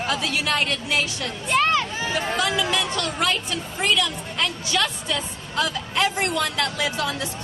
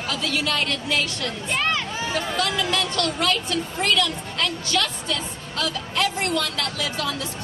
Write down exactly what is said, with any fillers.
of the United Nations. Yes! The fundamental rights and freedoms and justice of everyone that lives on this planet.